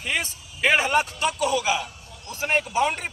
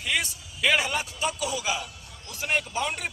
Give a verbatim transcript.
Fees डेढ़ लाख तक होगा। उसने एक बाउंड्री